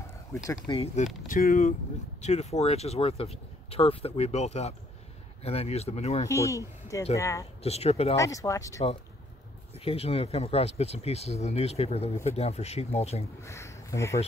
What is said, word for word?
We took the, the two, two to four inches worth of turf that we built up and then used the manuring cord he did to, that. to strip it off. I just watched. Uh, occasionally you'll come across bits and pieces of the newspaper that we put down for sheet mulching in the first